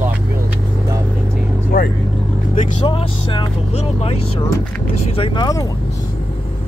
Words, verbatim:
block wheels was about fifteen. Right. The exhaust sounds a little nicer than it seems like in the other ones.